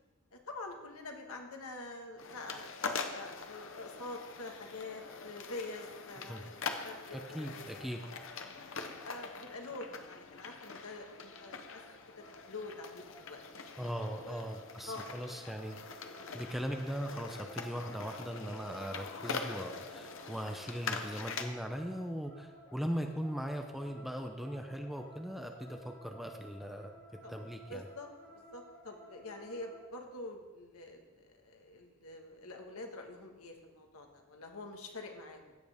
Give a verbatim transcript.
طبعًا كلّنا بيبقى عندنا أقساط، حاجات، فِيَّز أكيد، أكيد. آآ بيبقى load يعني أنا عارفة إن ده بيبقى load عليكم دلوقتي. آه، آه، بس آه. خلاص يعني بكلامِك ده خلاص هابتدي واحدة، واحدة إن أنا أركّز و وهاشيل الالتزامات دي من عليّا و ولمّا يكون معايا فايض بقى والدنيا حلوة وكده، أبتدي أفكّر بقى في ال في طب التمليك يعني. بالضبط، بالضبط. طب يعني هي برضه ال ال ال الأولاد رأيهم إيه في الموضوع ده والّا هو مش فارق معاهم؟